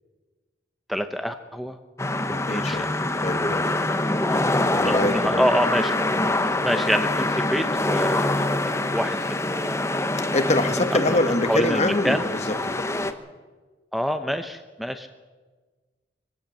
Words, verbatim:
تلاتة قهوة وكوباية شاي. آه، آه ماشي، ماشي يعني اتنين في البيت و وواحد في ال أنت لو حسبت القهوة الأمريكاني حوالين معاهم المكان. بالضبط كده. آه ماشي، ماشي.